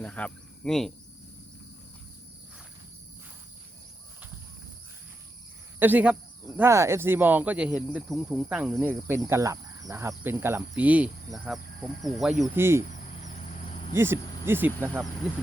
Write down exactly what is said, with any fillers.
นะครับนี่ เอฟ ซี ครับถ้า เอฟ ซี มองก็จะเห็นเป็นถุงถุงตั้งอยู่นี่เป็นกะหล่ำนะครับเป็นกะหล่ำปีนะครับผมปลูกไว้อยู่ที่ยี่สิบ ยี่สิบนะครับยี่สิบ